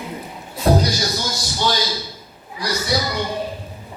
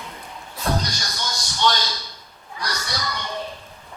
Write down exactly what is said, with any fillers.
Porque Jesus foi o exemplo